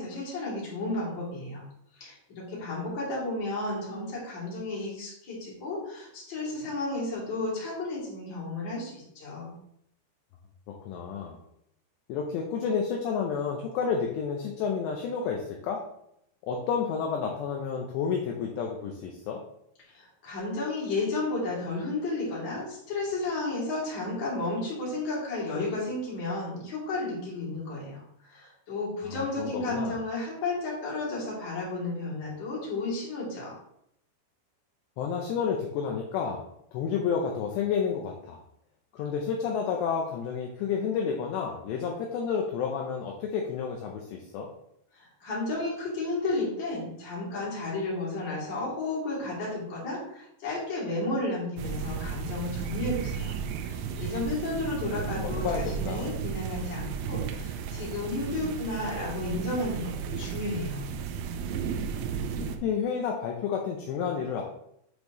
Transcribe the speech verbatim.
실천하기 좋은 방법이에요. 이렇게 반복하다 보면 점차 감정에 익숙해지고 스트레스 상황에서도 차분해지는 경험을 할 수 있죠. 그렇구나. 이렇게 꾸준히 실천하면 효과를 느끼는 시점이나 신호가 있을까? 어떤 변화가 나타나면 도움이 되고 있다고 볼 수 있어? 감정이 예전보다 덜 흔들리거나 스트레스 상황에서 잠깐 멈추고 생각할 여유가 생기면 효과를 느끼고 있는 거예요. 또 아, 그런 부정적인 거구나. 감정을 한 발짝 떨어져서 바라보는 변화도 좋은 신호죠. 변화 신호를 듣고 나니까 동기부여가 더 생기는 것 같아. 그런데 실천하다가 감정이 크게 흔들리거나 예전 패턴으로 돌아가면 어떻게 균형을 잡을 수 있어? 감정이 크게 흔들릴 땐 잠깐 자리를 벗어나서 호흡을 가다듬거나 짧게 메모를 남기면서 감정을 정리해 보세요. 예전 패턴으로 어, 돌아가도 해봐야겠다. 자신을 비난하지 않고 지금 힘들구나라고 인정하는 것도 중요해요. 특히 회의나 발표 같은 중요한 일을 앞-